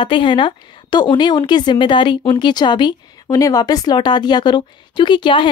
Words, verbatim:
आते हैं ना, तो उन्हें उनकी जिम्मेदारी, उनकी चाबी उन्हें वापस लौटा दिया करो। क्योंकि क्या है